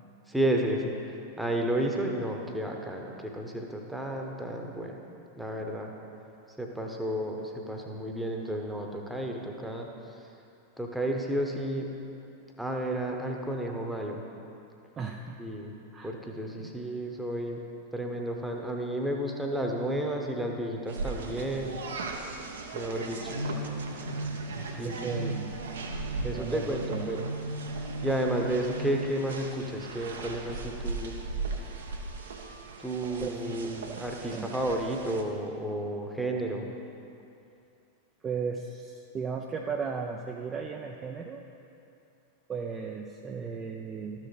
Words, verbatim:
Sí, ese, ese. Ahí lo hizo y no, qué bacano, qué concierto tan, tan bueno, la verdad. Se pasó, se pasó muy bien, entonces no, toca ir, toca, toca ir sí o sí a ver a- al conejo malo. Y porque yo sí, sí soy tremendo fan. A mí me gustan las nuevas y las viejitas también, mejor dicho. Sí, sí, sí. Eso te cuento, pero. Y además de eso, ¿qué, qué más escuchas? ¿Qué, cuál es así tu, tu artista favorito o, o género? Pues digamos que para seguir ahí en el género, pues eh,